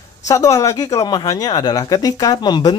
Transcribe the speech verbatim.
Satu hal lagi kelemahannya adalah ketika membentuk